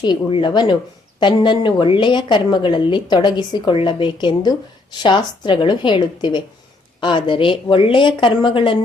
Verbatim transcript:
ಉಳ್ಳವನು ತನ್ನನ್ನು ಒಳ್ಳೆಯ ಕರ್ಮಗಳಲ್ಲಿ ತೊಡಗಿಸಿಕೊಳ್ಳಬೇಕೆಂದು ಶಾಸ್ತ್ರಗಳು ಹೇಳುತ್ತಿವೆ. ಆದರೆ ಒಳ್ಳೆಯ ಕರ್ಮಗಳನ್ನು